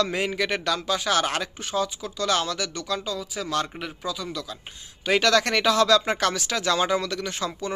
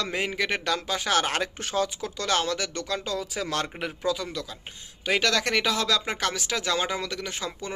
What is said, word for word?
Main গেটের ডান পাশে। আর আরেকটু সহজ করতে হলে আমাদের দোকানটা হচ্ছে মার্কেটের প্রথম দোকান। তো এটা দেখেন, এটা হবে আপনার কামিজটা, জামাটার মধ্যে কিন্তু সম্পূর্ণ